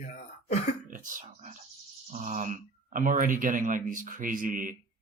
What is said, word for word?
Yeah. It's so good. Um, I'm already getting like these crazy